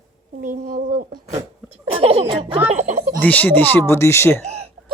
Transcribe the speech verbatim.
Benim oğlum. Dişi dişi bu dişi.